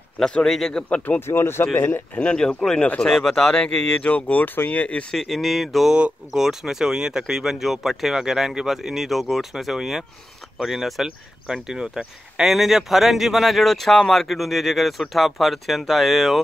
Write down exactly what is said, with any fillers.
नसुड़ी जेके पठूं थी उन सब हिनन जो हिकिड़ो ही नसुल। अच्छा, ये बता रहे हैं कि ये जो गोट्स हुई हैं इसी इन्हीं दो गोट्स में से हुई हैं, तकरीबन जो पट्ठे वगैरह इनके पास इन्हीं दो गोट्स में से हुई हैं और ये नस्ल कंटिन्यू होता है। ऐं इन जे फरनि जी माना जहिड़ो छा मार्केट हूंदी आहे जेकर सुठा फर थियनि था हे हो